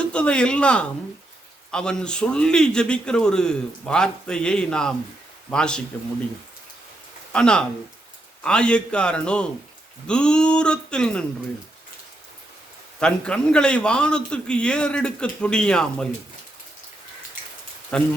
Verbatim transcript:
அடுத்ததையெல்லாம் அவன் சொல்லி ஜெபிக்கிற ஒரு வார்த்தையை நாம் வாசிக்க முடியும். ஆனால் ஆயக்காரனோ தூரத்தில் நின்று தன் கண்களை வானத்துக்கு ஏறெடுக்க துணியாமல் தன்